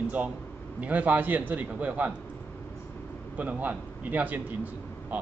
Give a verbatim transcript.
中你会发现这里可不可以换？不能换，一定要先停止。